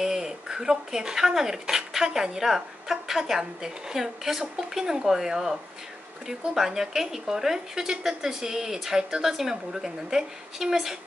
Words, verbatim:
그렇게 편하게 이렇게 탁탁이 아니라 탁탁이 안 돼. 그냥 계속 뽑히는 거예요. 그리고 만약에 이거를 휴지 뜯듯이 잘 뜯어지면 모르겠는데 힘을